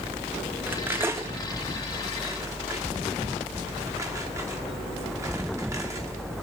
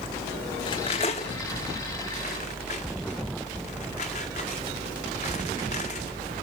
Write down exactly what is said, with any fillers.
(no speech)